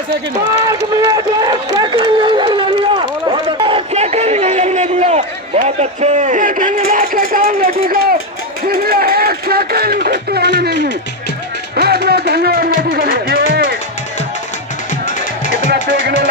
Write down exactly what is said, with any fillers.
Second बहुत अच्छे बेटी को जिसने एक सेकंड छुट्टी आने नहीं दी। बहुत बहुत धन्यवाद बेटी को। कितना देखने